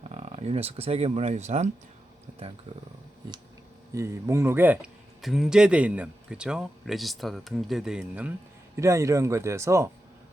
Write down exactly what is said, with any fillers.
어, 유네스코 세계문화유산 일단 그 이, 이 목록에 등재되어 있는, 그죠? 레지스터도 등재되어 있는 이러한 이런 것에 대해서